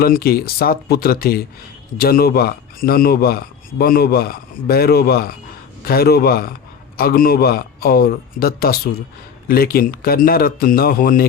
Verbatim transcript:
उनके सात पुत्र थे, जनोबा, ननोबा, बनोबा, बैरोबा, खैरोबा, अग्नोबा और दत्तासुर। लेकिन कन्या रत्न न होने